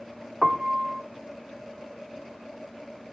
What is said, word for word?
(no speech)